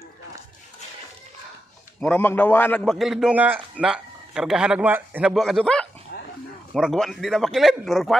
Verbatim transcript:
Murag magdawa nagbakilid no nga na kargahan nagma hinabuak adto ta. Murag di na bakilid, murag